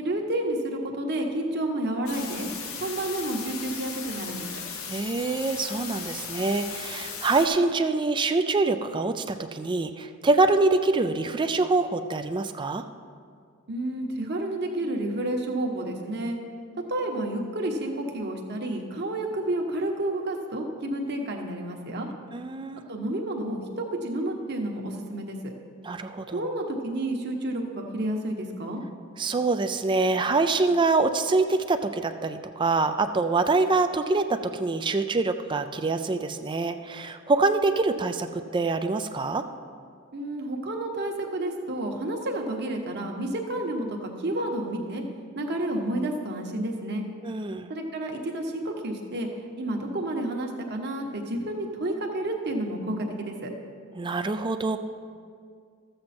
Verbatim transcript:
ルーティンにすることで緊張も和らいで本番でも集中しやすくなるんです。へえ、そうなんですね。配信中に集中力が落ちた時に手軽にできるリフレッシュ方法ってありますか？うーん、手軽にできるリフレッシュ方法ですね。例えばゆっくり深呼吸をしたり、顔や首を軽く動かすと気分転換になりますよ。うーん、あと飲み物を一口飲むっていうのもおすすめです。なるほど。どんな時に集中力が切れやすいですか？そうですね。配信が落ち着いてきた時だったりとか、あと話題が途切れた時に集中力が切れやすいですね。他にできる対策ってありますか？うん、他の対策ですと、話が途切れたら短いメモとかキーワードを見て流れを思い出すと安心ですね。うん。それから一度深呼吸して、今どこまで話したかなって自分に問いかけるっていうのも効果的です。なるほど。